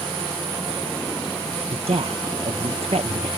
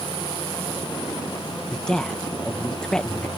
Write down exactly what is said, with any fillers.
The death of the threatened